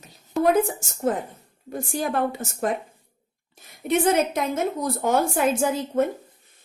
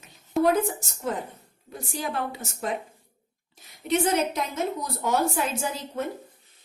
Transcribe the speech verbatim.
What is square? We'll see about a square. It is a rectangle whose all sides are equal.